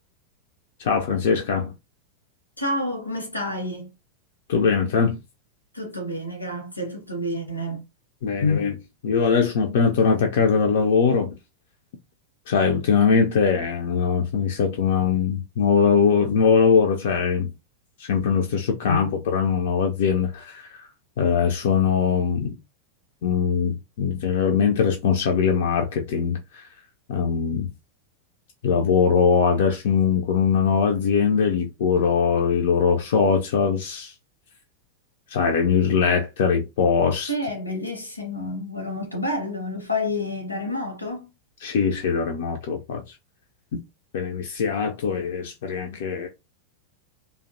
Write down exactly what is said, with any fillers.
Ciao Francesca, Ciao, come stai? tutto bene te? Tutto bene, grazie, tutto bene. Bene, Mm. bene. Io adesso sono appena tornato a casa dal lavoro, sai, ultimamente eh, ho iniziato una- un nuovo lavoro, nuovo lavoro, cioè sempre nello stesso campo, però in una nuova azienda. Eh, sono mm, generalmente responsabile marketing. Ehm, Lavoro adesso in- con una nuova azienda e gli curo i loro socials, sai, le newsletter, i Sì, post. è bellissimo, un lavoro molto bello. Lo fai da remoto? Sì, sì, da remoto lo faccio. Appena iniziato e speri anche